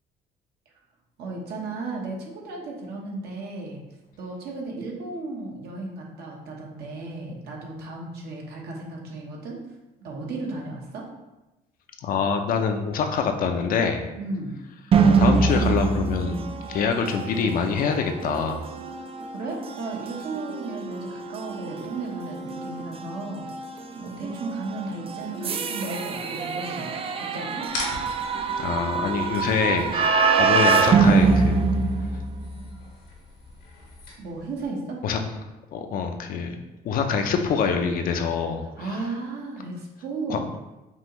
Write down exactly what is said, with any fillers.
어, 있잖아. 내 친구들한테 들었는데, 너 최근에 일본 여행 갔다 왔다던데, 나도 다음 주에 갈까 생각 중이거든? 너 어디로 다녀왔어? 아, 나는 오사카 갔다 왔는데, 다음 주에 가려고 그러면 예약을 좀 미리 많이 해야 되겠다. 그래? 나 요즘에 왠지 가까워서 내 동네 가는 느낌이라서, 뭐 대충 가면 돼 있을 것 같은데, 어때? 괜찮아? 아, 아니, 요새 아무래 오사카에 그, 뭐 행사 있어? 오사, 어, 어, 그, 오사카 엑스포가 열리게 돼서, 아, 관, 엑스포.